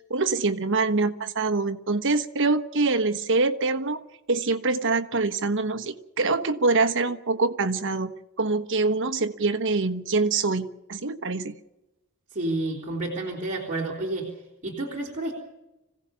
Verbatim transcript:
uno se siente mal, me ha pasado. Entonces, creo que el ser eterno es siempre estar actualizándonos y creo que podría ser un poco cansado, como que uno se pierde en quién soy, así me parece. Sí, completamente de acuerdo. Oye, ¿y tú crees, por ejemplo,